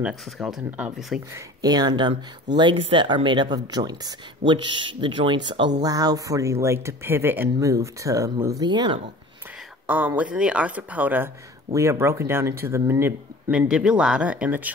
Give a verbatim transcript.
exoskeleton, obviously, and um, legs that are made up of joints, which the joints allow for the leg to pivot and move to move the animal. Um, within the arthropoda, we are broken down into the mandib mandibulata and the